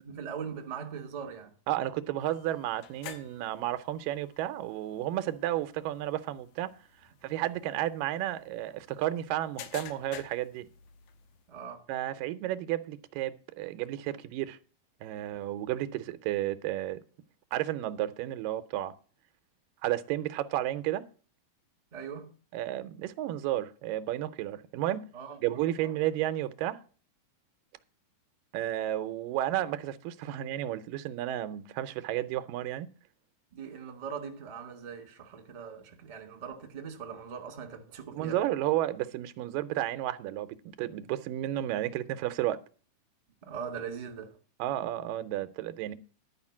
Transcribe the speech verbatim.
في الاول معاك بهزار يعني. اه انا كنت بهزر مع اتنين ما اعرفهمش يعني وبتاع، وهم صدقوا وافتكروا ان انا بفهم وبتاع. ففي حد كان قاعد معانا آه، افتكرني فعلا مهتم وهاوي بالحاجات دي. اه. ففي عيد ميلادي جاب لي كتاب، آه، جاب لي كتاب كبير. آه، وجاب لي تلس... ت... ت... عارف النضارتين اللي هو بتوع عدستين بيتحطوا على العين كده. ايوه. آه، اسمه منظار، آه، باينوكيولار. المهم اه جابوا لي في عيد اه. ميلادي يعني وبتاع. آه، وانا ما كسفتوش طبعا يعني، ما قلتلوش ان انا ما بفهمش في الحاجات دي وحمار يعني. دي النضاره دي بتبقى عامله ازاي؟ اشرحها لي كده شكل، يعني النضاره بتتلبس ولا منظار اصلا انت بتمسكه في منظار اللي ايدك؟ هو بس مش منظار بتاع عين واحده، اللي هو بت- بت- بتبص منه من عينيك الاتنين في نفس الوقت. اه ده لذيذ ده. اه اه اه ده تل- يعني